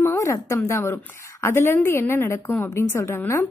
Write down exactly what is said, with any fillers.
ரத்தம் தான் வரும். அதுல இருந்து என்ன நடக்கும் அப்படின்னு சொல்றாங்கன்னா